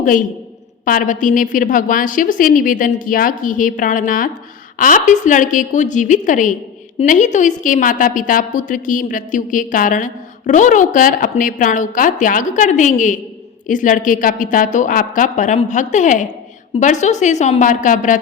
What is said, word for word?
गई। पार्वती ने फिर भगवान शिव से निवेदन किया कि हे प्राणनाथ, आप इस लड़के को जीवित करें, नहीं तो इसके माता पिता पुत्र की मृत्यु के कारण रो रो कर अपने प्राणों का त्याग कर देंगे। इस लड़के का पिता तो आपका परम भक्त है, बरसों से सोमवार का व्रत